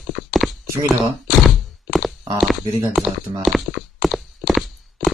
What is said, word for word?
君らは？ああ、ビリがに座ってます。